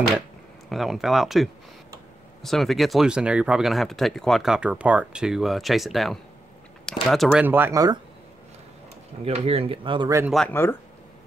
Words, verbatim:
That, that one fell out too. So if it gets loose in there, you're probably going to have to take the quadcopter apart to uh, chase it down. So that's a red and black motor. I'll get over here and get my other red and black motor.